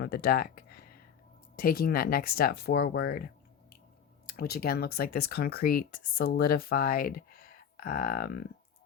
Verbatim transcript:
of the deck, taking that next step forward, which again looks like this concrete, solidified, um,